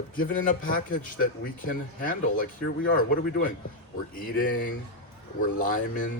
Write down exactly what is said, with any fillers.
given in a package that we can handle. Like here we are, what are we doing? We're eating, we're liming.